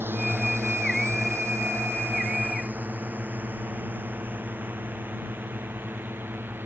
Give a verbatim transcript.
(no speech)